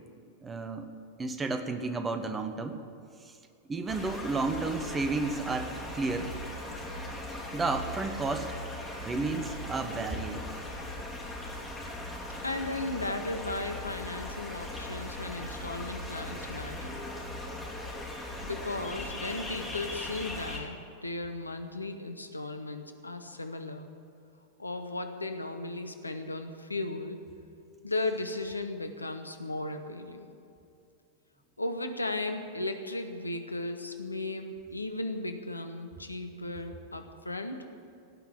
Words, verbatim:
uh, instead of thinking about the long term. Even though long term savings are clear, the upfront cost remains a barrier. I think that is why compounding education is almost unacceptable because many people say that their monthly installments are similar or what they normally spend on fuel, the decision becomes more appealing. Over time, electric vehicles may even become cheaper upfront